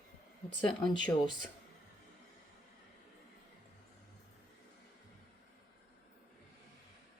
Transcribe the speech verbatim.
Оце анчоус.